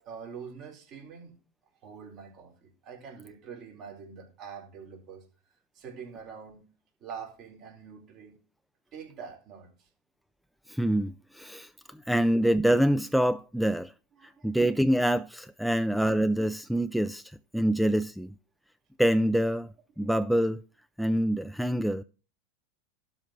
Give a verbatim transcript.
Uh, Looseness streaming, hold my coffee. I can literally imagine the app developers sitting around laughing and muttering, take that, nerds. Hmm. And it doesn't stop there. Dating apps and are the sneakiest in jealousy. Tender, Bubble, and Hangle